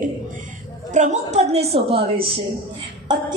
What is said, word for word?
પ્રમુખ પદને શોભાવે છે.